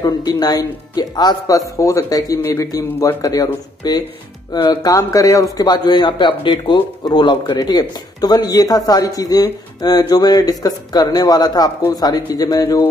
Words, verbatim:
उनतीस के आसपास हो सकता है कि मे बी टीम वर्क करे और उस पे आ, काम करे और उसके बाद जो है यहाँ पे अपडेट को रोल आउट करे। ठीक है, तो वेल ये था सारी चीजें जो मैं डिस्कस करने वाला था आपको, सारी चीजें मैं जो